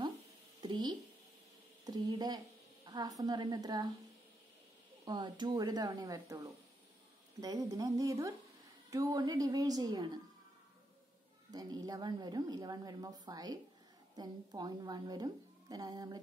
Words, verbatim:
Three ത്രീയുടെ half എന്ന് പറയുമ്പോൾ എത്ര ടു ഒരു തവണയെ വരത്തുള്ളൂ. അതായത് ഇതിനെ എന്ത് ചെയ്തു ടു കൊണ്ട് ഡിവൈഡ് ചെയ്യാണ്. ദെൻ ഇലവൻ വരും, ഇലവൻ വരുമ്പോൾ ഫൈവ്, ദെൻ പോയിന്റ് വൺ വരും, ദെൻ അത് നമ്മൾ